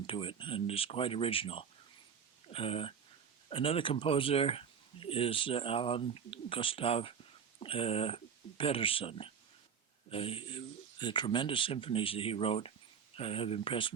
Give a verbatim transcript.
to it, and is quite original. Uh, another composer is uh, Alan Gustav uh, Pedersen. Uh, the tremendous symphonies that he wrote uh, have impressed me.